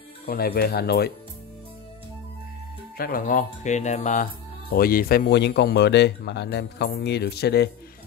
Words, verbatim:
Con này về Hà Nội rất là ngon. Khi anh em uh, tội gì phải mua những con em đê mà anh em không ghi được xê đê